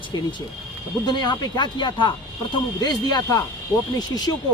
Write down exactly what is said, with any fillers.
के नीचे तो बुद्ध ने यहाँ पे क्या किया था, प्रथम उपदेश दिया था, वो अपने शिष्यों को